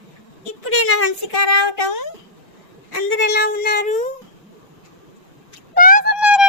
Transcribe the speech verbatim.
ఇప్పుడే నా హన్సిక రావటం. అందరు ఎలా ఉన్నారు?